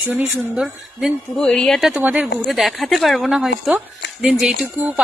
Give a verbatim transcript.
ভীষণই সুন্দর। দেন পুরো এরিয়াটা তোমাদের ঘুরে দেখাতে পারবো না হয়তো, দেন যেইটুকু